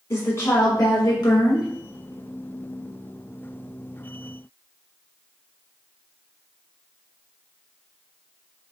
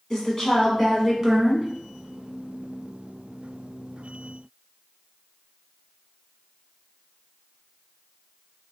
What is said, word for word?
Is the child badly burned?